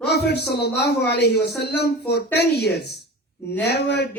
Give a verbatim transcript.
Prophet sallallahu alaihi wasallam for ten years never